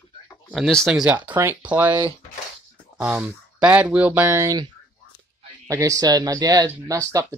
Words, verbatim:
And this thing's got crank play, um, bad wheel bearing. Like I said, my dad messed up the